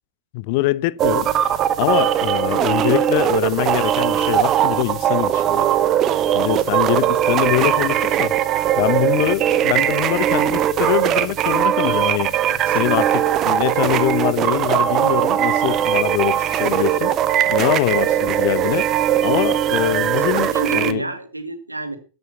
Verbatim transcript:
Bunu reddetmiyorum. Ama eee, öncelikle öğrenmen gereken bir şey var ki bu da insan ilişkileri. Şimdi sen gelip üstlerine böyle konuşursan ben bunları ben de bunları kendime çıkarıyor bildirmek zorunda kalacağım. Hani senin artık ne tanıdığın var neyin var bilmiyorum. Nasıl bana böyle bir şey söylüyorsun. İnanamıyorum aslında bu geldiğine. Ama eee, bugün hani